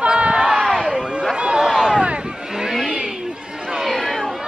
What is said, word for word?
Five, four, three,